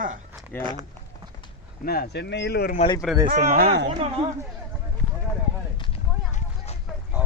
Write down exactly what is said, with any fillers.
என்ன சென்னையில் ஒரு மலை பிரதேசமா?